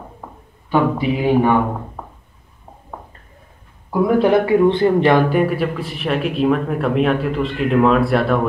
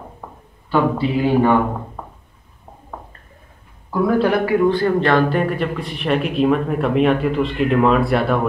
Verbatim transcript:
तब्दील ना हो। कुर्ने तलब के रूह से हम जानते हैं कि जब किसी शय की कीमत में कमी आती है तो उसकी डिमांड ज़्यादा हो